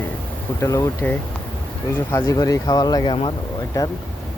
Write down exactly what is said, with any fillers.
হোটেলে উঠে কিছু ভাজি করে খাওয়ার লাগে আমার ওইটার